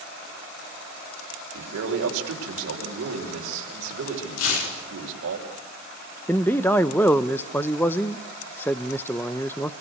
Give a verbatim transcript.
He barely outstripped himself in willingness and civility. He was awful. Indeed I will, Miss Fuzzy Wuzzy, said Mister Longears,